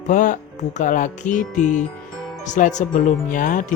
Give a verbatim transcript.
Coba buka lagi di slide sebelumnya di